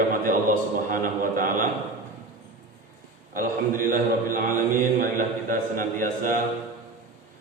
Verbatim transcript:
Rahmati Allah Subhanahu wa taala. Alhamdulillahirabbil alamin. Marilah kita senantiasa